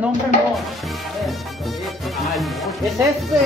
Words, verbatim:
Nombre no. A ver, es este.